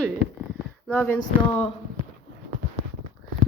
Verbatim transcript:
No więc no...